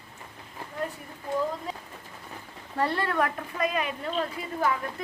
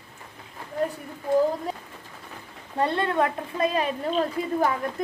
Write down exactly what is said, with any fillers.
ഇത് പോകുന്ന നല്ലൊരു ബട്ടർഫ്ലൈ ആയിരുന്നു. പക്ഷേ ഇത് അകത്ത്